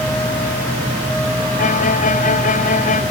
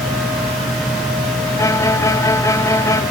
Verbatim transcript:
(no speech)